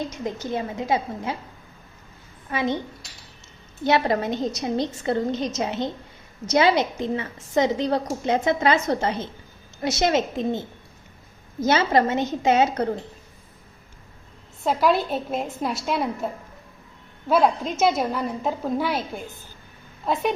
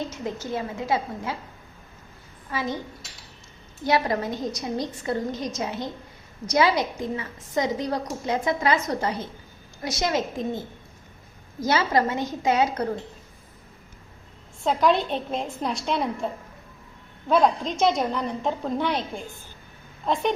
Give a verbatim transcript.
मीठ देखील यामध्ये टाकून द्या आणि याप्रमाणे हे छान मिक्स करून घ्यायचे आहे। ज्या व्यक्तींना सर्दी व खोकल्याचा त्रास होत आहे अशा व्यक्तींनी याप्रमाणे हे तयार करून सकाळी एक वेळेस नाश्त्यानंतर व रात्रीच्या जेवणानंतर पुन्हा एक वेळेस असे